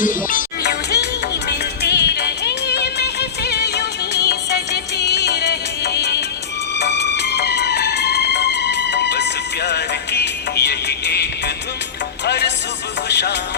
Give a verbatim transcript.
प्यार की यही एक धुन हर सुबह शाम